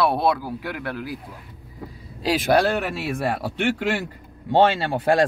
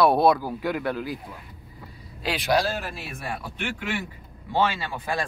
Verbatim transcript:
A horgón körülbelül itt van. És ha előre nézel, a tükrünk majdnem a fele